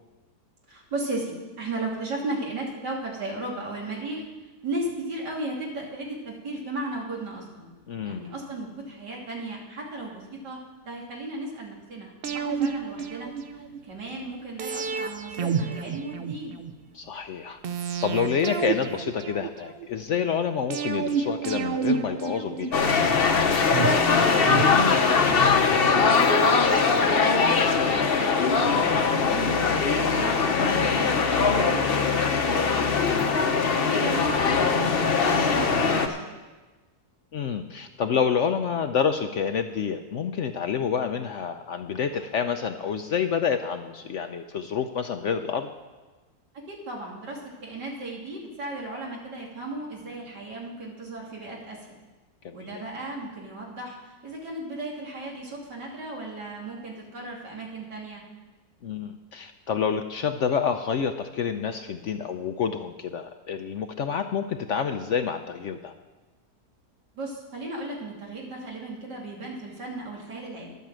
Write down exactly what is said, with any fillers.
بص يا سيدي، احنا لو اكتشفنا كائنات في كوكب زي اوروبا او المريخ، ناس كتير قوي هتبدا تعيد التفكير في معنى وجودنا اصلا. امم يعني اصلا وجود حياه تانية حتى لو بسيطه ده هيخلينا نسال نفسنا هو احنا فعلا لوحدنا. كمان ممكن ده ياثر على نظرتنا للعلم والدين. صحيح. طب لو لقينا كائنات بسيطة كده هناك، ازاي العلماء ممكن يدرسوها كده من غير ما يبوظوا البيئة؟ امم طب لو العلماء درسوا الكائنات دي ممكن يتعلموا بقى منها عن بداية الحياة مثلا او ازاي بدأت عن يعني في ظروف مثلا غير الارض؟ أكيد طبعا دراسة الكائنات زي دي بتساعد العلماء كده يفهموا إزاي الحياة ممكن تظهر في بيئات قاسية. وده جميل. بقى ممكن يوضح إذا كانت بداية الحياة دي صدفة نادرة ولا ممكن تتكرر في أماكن تانية. امم طب لو الاكتشاف ده بقى غير تفكير الناس في الدين او وجودهم كده، المجتمعات ممكن تتعامل ازاي مع التغيير ده؟ بص خليني أقولك إن التغيير ده غالبا كده بيبان في الفن أو الخيال العلمي.